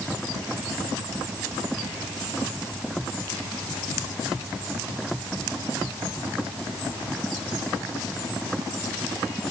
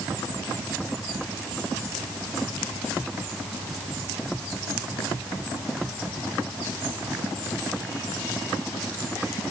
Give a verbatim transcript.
(no speech)